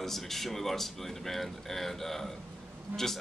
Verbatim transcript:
It's an extremely large civilian demand, and uh, just